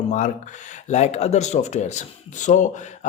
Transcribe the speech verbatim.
mark like other softwares. So